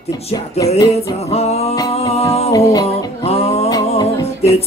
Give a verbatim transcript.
The chocolates are home.